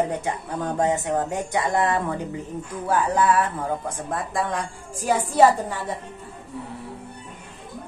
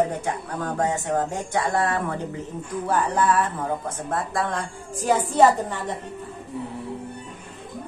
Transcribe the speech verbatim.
Becak, mama bayar sewa becak lah, mau dibeliin tua lah, mau rokok sebatang lah, sia-sia tenaga kita.